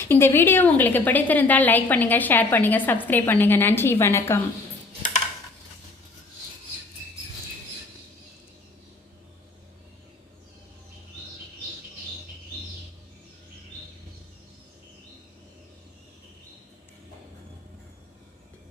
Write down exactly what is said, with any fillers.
இந்த வீடியோ உங்களுக்கு பிடித்திருந்தால் லைக் பண்ணுங்க, ஷேர் பண்ணுங்க, சப்ஸ்கிரைப் பண்ணுங்க. நன்றி, வணக்கம்.